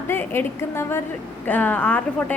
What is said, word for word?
അത് എടുക്കുന്നവർ ആരുടെ ഫോട്ടോ